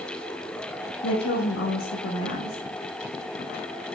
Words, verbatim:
They killed him almost before my eyes.